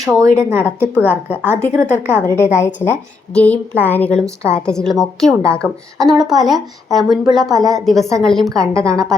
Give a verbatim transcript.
ഷോയുടെ നടത്തിപ്പുകാർക്ക് അധികൃതർക്ക് അവരുടേതായ ചില ഗെയിം പ്ലാനുകളും സ്ട്രാറ്റജികളും ഒക്കെ ഉണ്ടാകും. അത് നമ്മൾ പല മുൻപുള്ള പല ദിവസങ്ങളിലും കണ്ടതാണ്.